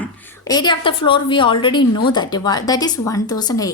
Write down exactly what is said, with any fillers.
Area of the floor we already know that, that is one thousand